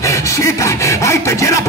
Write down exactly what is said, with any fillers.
Sienta, ay, te llena